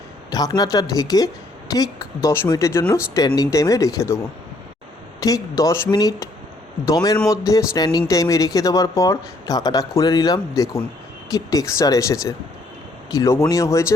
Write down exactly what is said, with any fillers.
ঢাকনাটা ঢেকে ঠিক দশ মিনিটের জন্য স্ট্যান্ডিং টাইমে রেখে দেবো। ঠিক দশ মিনিট দমের মধ্যে স্ট্যান্ডিং টাইমে রেখে দেওয়ার পর ঢাকাটা খুলে নিলাম। দেখুন কি টেক্সচার এসেছে, কি লোভনীয় হয়েছে।